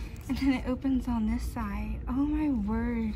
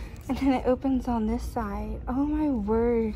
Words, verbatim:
And then it opens on this side. Oh my word.